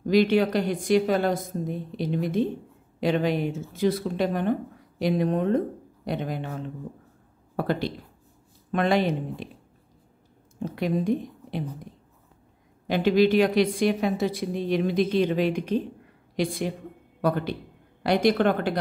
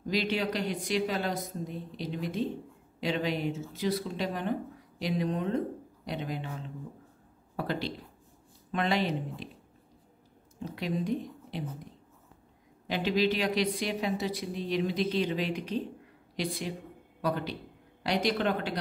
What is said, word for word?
వీటి యొక్క హెచ్సిఎఫ్ ఎలా వస్తుంది? ఎనిమిది ఇరవై ఐదు చూసుకుంటే మనం ఎనిమిది మూడు ఇరవై నాలుగు, ఒకటి మళ్ళీ ఎనిమిది, ఒక ఎనిమిది ఎనిమిది అంటే వీటి యొక్క హెచ్సిఎఫ్ ఎంత వచ్చింది? ఎనిమిదికి ఇరవై ఐదుకి హెచ్సిఎఫ్ ఒకటి. అయితే ఇక్కడ ఒకటి